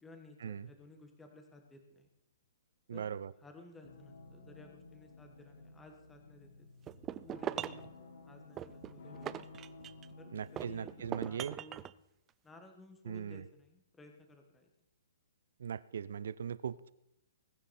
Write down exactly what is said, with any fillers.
किंवा नेचर हं. या दोन्ही गोष्टी आपल्याला साथ देत नाही. तर बरोबर. हारून जायचं नसतं. जर या गोष्टींनी साथ दिला नाही, आज साथ नाही देत आहेत, तर उद्या होईल. आज नाही दिला तर उद्या होईल. तर नक्कीच, कधीही नक्कीच. म्हणजे नाराज होऊन नाराज होऊन सोडून हं. द्यायचं नाही. प्रयत्न करत राहायचे. नक्कीच. म्हणजे तुम्ही खूप